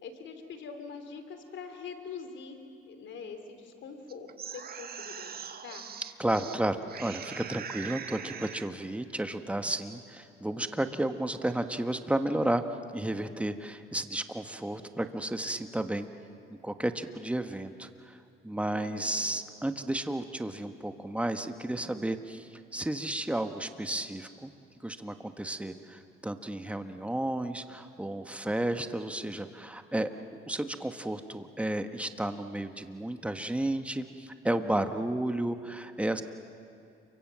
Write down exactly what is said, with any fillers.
Eu queria te pedir algumas dicas para reduzir, né, esse desconforto. Você conseguiria me ajudar? Claro, claro. Olha, fica tranquila, estou aqui para te ouvir, te ajudar sim. Vou buscar aqui algumas alternativas para melhorar e reverter esse desconforto para que você se sinta bem em qualquer tipo de evento. Mas antes, deixa eu te ouvir um pouco mais. Eu queria saber se existe algo específico que costuma acontecer tanto em reuniões ou festas, ou seja, é, o seu desconforto é estar no meio de muita gente, é o barulho, é